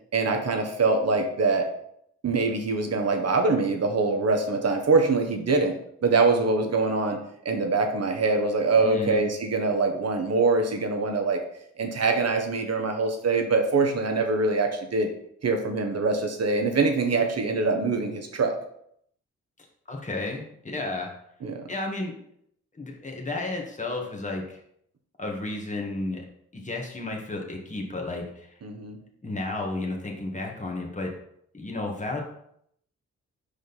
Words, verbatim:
and I kind of felt like that maybe he was gonna, like, bother me the whole rest of the time. Fortunately, he didn't, but that was what was going on in the back of my head, was like, "Oh, okay, is Mhm. he gonna, like, want more? Is he gonna wanna, like, antagonize me during my whole stay?" But fortunately, I never really actually did hear from him the rest of the stay, and if anything, he actually ended up moving his truck. Yeah. Yeah, I mean, th eh, that in itself is, like, a reason yes, you might feel icky, but, like, Mhm. now, you know, thinking back on it, but, you know, Val